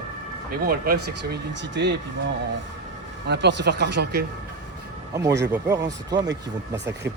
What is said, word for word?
Mais bon, le problème, c'est que c'est une cité, et puis bon, on, on a peur de se faire carjacker. Ah, moi, j'ai pas peur, hein. C'est toi, mec, qui vont te massacrer